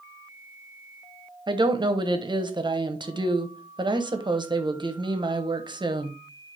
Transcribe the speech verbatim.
I don't know what it is that I am to do, but I suppose they will give me my work soon.